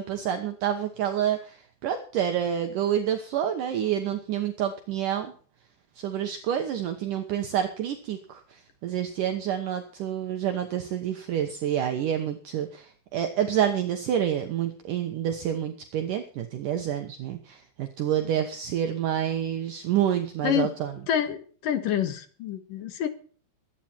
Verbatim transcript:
passado notava que ela, pronto, era go with the flow, né? E não tinha muita opinião sobre as coisas, não tinha um pensar crítico. Mas este ano já noto, já noto essa diferença. E aí é muito... É, apesar de ainda ser, é muito, ainda ser muito dependente, ainda tem dez anos, né? A tua deve ser mais, muito mais tem, autónoma. Tem, tem treze, sim.